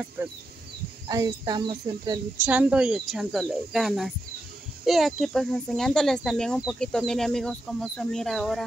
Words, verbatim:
Pues ahí estamos siempre luchando y echándole ganas. Y aquí pues enseñándoles también un poquito, miren amigos, cómo se mira ahora